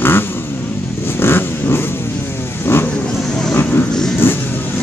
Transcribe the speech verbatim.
(no speech)